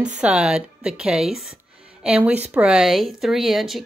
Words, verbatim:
inside the case, and we spray three inch